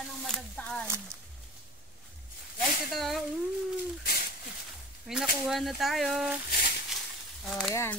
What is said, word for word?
Anong madagtaan? Guys, ito. Uh, may nakuha na tayo. Oh, yan.